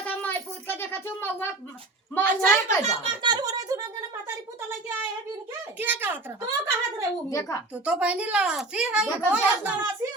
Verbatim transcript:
समय पूछ के देखा छु मौवा मौवा कइबा तारी ओरे दुना जना मातारी पुता लेके आए है बिन के के कहत रह तू कहत रह देखा तू तो बहनी लड़ासी है बहुत लड़ासी